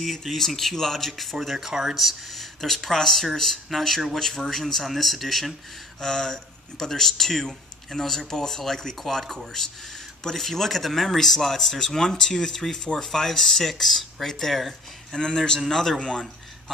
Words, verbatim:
They're using QLogic for their cards. There's processors, not sure which versions on this edition, uh, but there's two, and those are both likely quad cores. But if you look at the memory slots, there's one, two, three, four, five, six right there, and then there's another one